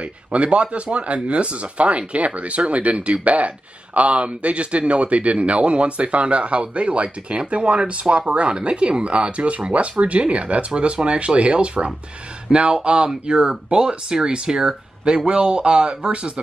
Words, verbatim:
When they bought this one, and this is a fine camper, they certainly didn't do bad. Um, they just didn't know what they didn't know, and once they found out how they like to camp, they wanted to swap around. And they came uh, to us from West Virginia. That's where this one actually hails from. Now, um, your Bullet series here, they will, uh, versus the